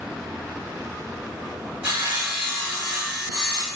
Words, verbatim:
(no speech)